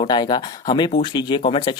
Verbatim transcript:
आएगा हमें पूछ लीजिए कमेंट सेक्शन